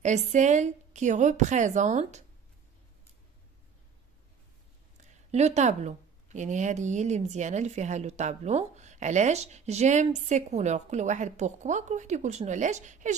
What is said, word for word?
est celle qui représente le tableau. يعني هذه هي اللي مزيانه اللي فيها لو طابلو. علاش؟ جيم سي كولور. كل واحد بوركوا، كل واحد يقول شنو علاش.